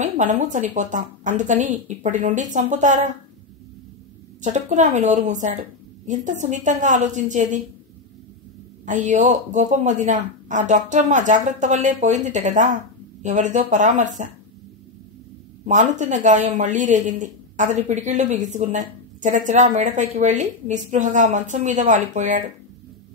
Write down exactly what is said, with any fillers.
మనము చనిపోతాం. అందుకని ఇప్పటి నుండి చంపుతారా? చటుక్కున ఆమె నోరు మూశాడు. ఎంత సున్నితంగా ఆలోచించేది. అయ్యో గోపం వదినా, ఆ డాక్టరమ్మ జాగ్రత్త వల్లే పోయిందిట కదా. ఎవరిదో పరామర్శ. మానుతున్న గాయం మళ్లీ రేగింది. అతడి పిడికిళ్లు బిగుసుకున్నాయి. చెరచెరా మేడపైకి వెళ్లి నిస్పృహగా మంచం మీద వాలిపోయాడు.